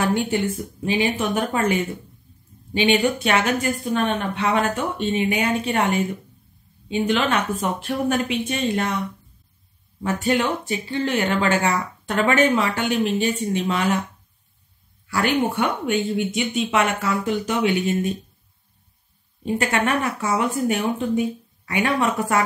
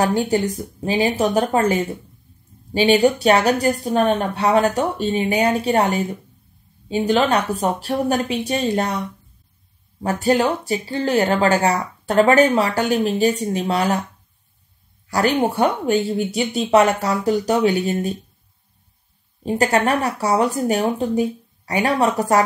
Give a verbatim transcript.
అన్నీ తెలుసు. నేనేం తొందరపడలేదు. నేనేదో త్యాగం చేస్తున్నానన్న భావనతో ఈ నిర్ణయానికి రాలేదు. ఇందులో నాకు సౌఖ్యం ఉందనిపించే ఇలా. మధ్యలో చెక్కిళ్ళు ఎర్రబడగా తడబడే మాటల్ని మింగేసింది మాల. హరిముఖం వెయ్యి విద్యుత్ దీపాల కాంతులతో వెలిగింది. ఇంతకన్నా నాకు కావాల్సిందేముంటుంది? అయినా మరొకసారి